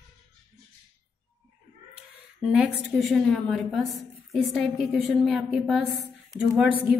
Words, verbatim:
Next question है हमारे पास। इस टाइप के क्वेश्चन में आपके पास जो वर्ड्स गिवन